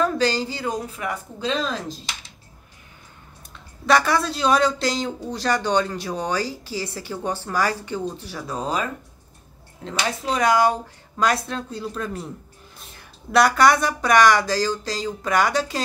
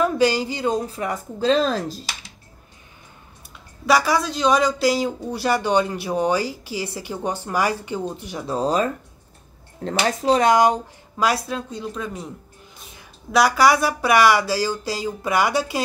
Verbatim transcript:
também virou um frasco grande. Da Casa Dior eu tenho o J'adore Enjoy, que esse aqui eu gosto mais do que o outro J'adore. Ele é mais floral, mais tranquilo pra mim. Da Casa Prada eu tenho o Prada Candy.